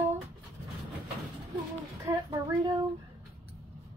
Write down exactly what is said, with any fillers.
Little cat burrito.